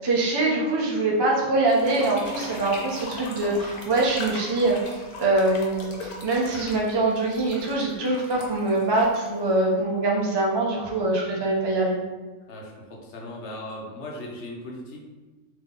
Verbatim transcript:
fait chier, du coup, je voulais pas trop y aller et en plus, il y avait un peu ce truc de ouais, je suis une fille, euh, même si je m'habille en jogging et tout, j'ai toujours peur qu'on me batte ou heu, qu'on me regarde bizarrement, du coup, heu, je préférais pas y aller. Ah, je comprends totalement. Bah, heu, moi, j'ai j'ai une politique